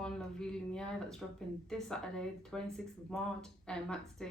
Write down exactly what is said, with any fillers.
One Love Reunion, yeah, that's dropping this Saturday, the twenty-sixth of March, uh, Max Day.